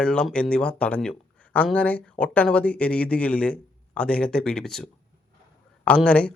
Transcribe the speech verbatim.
വെള്ളം എന്നിവ തടഞ്ഞു. അങ്ങനെ ഒട്ടനവധി രീതികളിൽ അദ്ദേഹത്തെ പീഡിപ്പിച്ചു. അങ്ങനെ